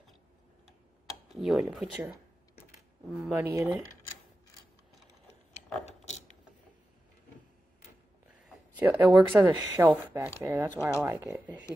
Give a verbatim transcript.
You want to put your money in it. See, it works as a shelf back there. That's why I like it. If you